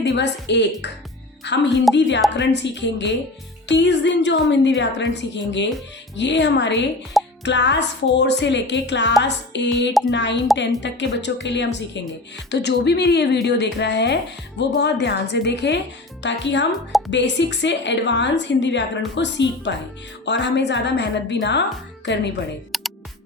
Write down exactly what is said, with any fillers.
दिवस एक हम हिंदी व्याकरण सीखेंगे। तीस दिन जो हम हिंदी व्याकरण सीखेंगे ये हमारे क्लास फोर से लेके क्लास एट नाइन टेन तक के बच्चों के लिए हम सीखेंगे। तो जो भी मेरी ये वीडियो देख रहा है वो बहुत ध्यान से देखे ताकि हम बेसिक से एडवांस हिंदी व्याकरण को सीख पाए और हमें ज़्यादा मेहनत भी ना करनी पड़े।